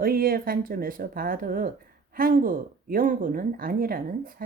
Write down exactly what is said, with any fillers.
의의 관점에서 봐도 한국 영구는 아니라는 사실.